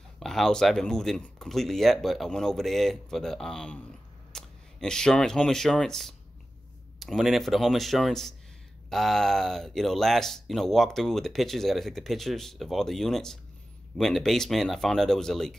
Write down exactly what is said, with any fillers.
my house. I haven't moved in completely yet, but I went over there for the um, insurance, home insurance. I went in there for the home insurance. Uh, you know, last, you know, walk through with the pictures. I got to take the pictures of all the units. Went in the basement and I found out there was a leak.